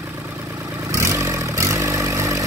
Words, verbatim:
(no speech)